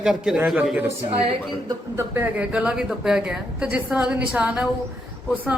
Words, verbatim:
ਕਰਕੇ ਰੱਖੀ ਆਇਆ ਕਿ ਦੱਬਿਆ ਗਿਆ, ਗਲਾ ਵੀ ਦੱਬਿਆ ਗਿਆ ਤੇ ਜਿਸ ਤਰ੍ਹਾਂ ਦੇ ਨਿਸ਼ਾਨ ਹੈ ਉਹ ਉਸ